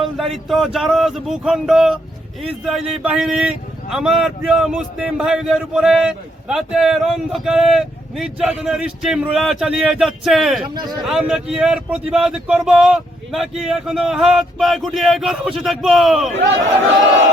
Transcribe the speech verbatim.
দায়িত্ব জারজ ভূখণ্ড ইসরায়েলি বাহিনী আমার প্রিয় মুসলিম ভাইদের উপরে রাতের অন্ধকারে নির্যাতনের স্টিমরোলার চালিয়ে যাচ্ছে। আমরা কি এর প্রতিবাদ করব নাকি এখনো হাত পা গুটিয়ে ঘরে বসে থাকবো?